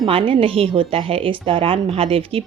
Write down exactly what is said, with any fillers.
मान्य नहीं होता है। इस दौरान महादेव की